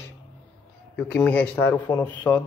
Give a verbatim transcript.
E o que me restaram foram só